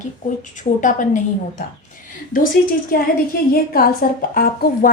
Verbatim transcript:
कि कोई छोटापन नहीं होता। दूसरी चीज़ क्या है, देखिए ये काल सर्प आपको